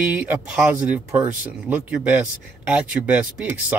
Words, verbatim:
Be a positive person. Look your best. Act your best. Be excited.